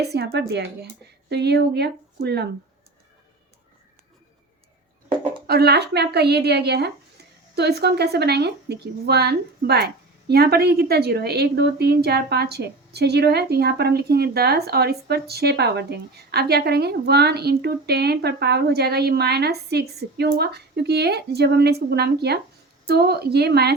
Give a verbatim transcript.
इस यहाँ पर दिया गया है। तो ये हो गया कूलम। और लास्ट में आपका ये दिया गया है, तो इसको हम कैसे बनाएंगे, देखिए वन बाय, यहाँ पर ये कितना जीरो है, एक दो तीन चार पाँच छः, छः जीरो है, तो यहाँ पर हम लिखेंगे दस और इस पर छः पावर देंगे। अब क्या करेंगे, वन इंटू टेन पर पावर हो जाएगा ये माइनस सिक्स। क्यों हुआ, क्योंकि ये जब हमने इसको गुना में किया तो ये माइनस